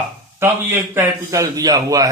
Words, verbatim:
तब ये कैपिटल दिया हुआ है।